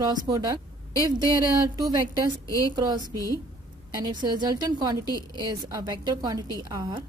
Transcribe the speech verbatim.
cross product. If there are two vectors A cross B and its resultant quantity is a vector quantity R,